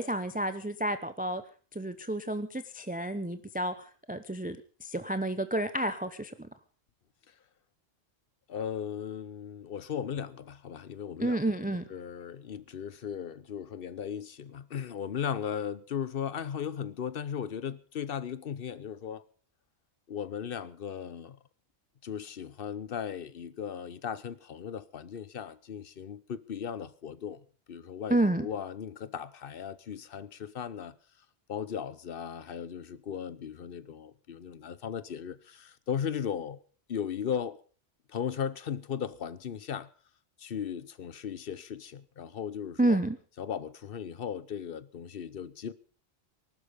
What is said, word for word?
想一下，就是在宝宝就是出生之前，你比较呃就是喜欢的一个个人爱好是什么呢？嗯，我说我们两个吧，好吧，因为我们两嗯个就嗯嗯。是一直是就是说连在一起嘛。我们两个就是说爱好有很多，但是我觉得最大的一个共同点就是说，我们两个就是喜欢在一个一大圈朋友的环境下进行不不一样的活动，比如说外出嗯。啊，宁可打牌啊，聚餐吃饭呐，包饺子啊，还有就是过比如说那种比如那种南方的节日，都是这种有一个朋友圈儿衬托的环境下去从事一些事情。然后就是说嗯。小宝宝出生以后，这个东西就基